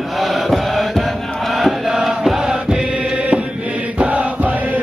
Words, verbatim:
أبدا على